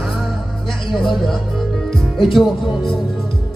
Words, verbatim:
nhạy nhiều hơn nữa. Ê chua